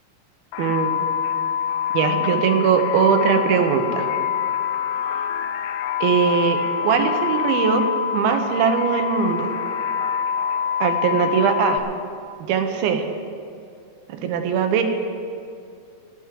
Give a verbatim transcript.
Mm, ya, yo tengo otra pregunta. Eh, ¿cuál es el río más largo del mundo? Alternativa A, Yangtze. Alternativa B,